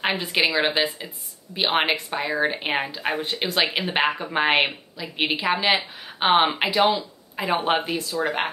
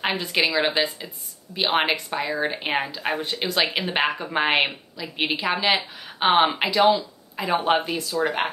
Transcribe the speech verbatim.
I'm just getting rid of this. It's beyond expired, and I was, it was like in the back of my like beauty cabinet. Um, I don't, I don't love these sort of